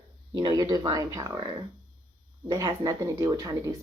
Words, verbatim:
you know, your divine power that has nothing to do with trying to do